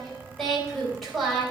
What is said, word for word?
They poop twice.